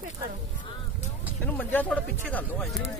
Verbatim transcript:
ਇਹਨੂੰ ਮੰਜਾ ਥੋੜਾ ਪਿੱਛੇ ਕਰ ਲਓ।